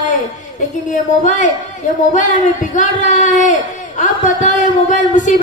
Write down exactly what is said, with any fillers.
लेकिन ये मोबाइल ये मोबाइल हमें बिगाड़ रहा है। आप बताओ ये मोबाइल मुसीबत